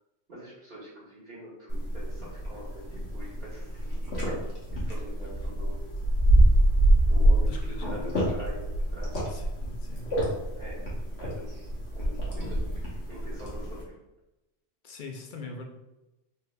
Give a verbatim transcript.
Mas as pessoas que vivem no Twitter só ficam a ver tipo hiperstream e todo dentro do, do outro. Das coisas da vida. Sim, sim. É, é isso. Um episódio sobre. Sim, isso também é verdade.